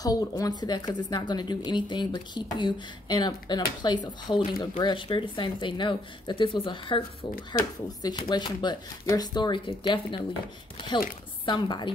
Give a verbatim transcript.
hold on to that, because it's not going to do anything but keep you in a in a place of holding a grudge. Spirit is saying that they know that this was a hurtful, hurtful situation, but your story could definitely help somebody